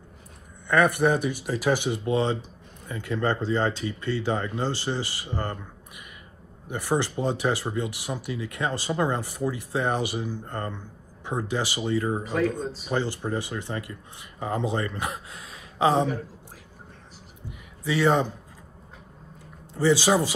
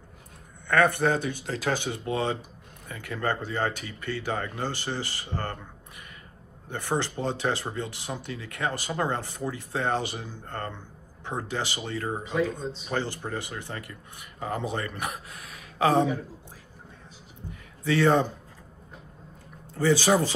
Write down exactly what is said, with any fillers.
After that, they, they tested his blood and came back with the I T P diagnosis. Um, the first blood test revealed something to count, something around forty thousand um, per deciliter. Platelets. Uh, platelets per deciliter, thank you. Uh, I'm a layman. um, the, uh, we had several